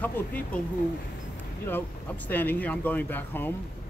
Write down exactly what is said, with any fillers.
A couple of people who, you know, I'm standing here, I'm going back home.